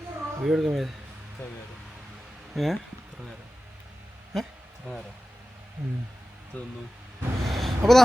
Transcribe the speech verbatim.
video എടുക്കാൻ ഏ അപ്പോൾ